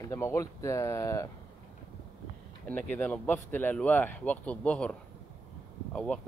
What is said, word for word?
عندما قلت انك اذا نظفت الالواح وقت الظهر او وقت